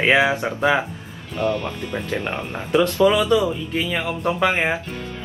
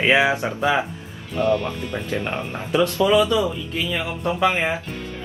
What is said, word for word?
ya, serta uh, aktifkan channel. Nah, terus follow tuh I G-nya Om Tompang ya.